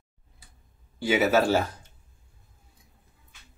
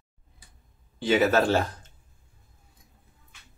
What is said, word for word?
y acatarla.